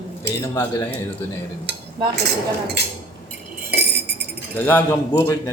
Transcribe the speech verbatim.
Kaya ng maga lang yan, iluto na Erin. Bakit? Di ka lang. Dalagang bukid na